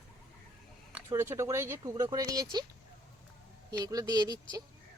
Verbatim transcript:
ছোটো ছোটো করে এই যে টুকরো করে নিয়েছি, এগুলো দিয়ে দিচ্ছি।